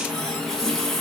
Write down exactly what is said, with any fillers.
(no speech)